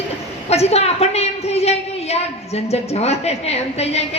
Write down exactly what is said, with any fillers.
પછી તો આપણને એમ થઈ જાય કે યાર ઝંઝટ જવા દે, એમ થઈ જાય કે